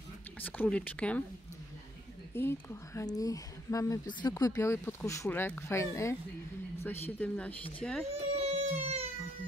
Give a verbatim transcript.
z króliczkiem. I kochani, mamy zwykły biały podkoszulek, fajny, za siedemnaście.